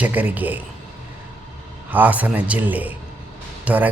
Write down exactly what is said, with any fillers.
ವೀಕ್ಷಕರಿಗೆ ಹಾಸನ ಜಿಲ್ಲೆ ತೊರ